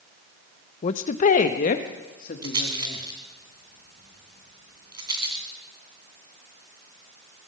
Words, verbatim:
"What's to pay, Dick?" said the young man.